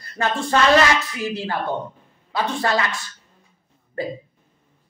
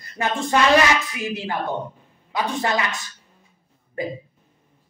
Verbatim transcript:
να τους αλλάξει η δυνατόν. Να τους αλλάξει. Ναι.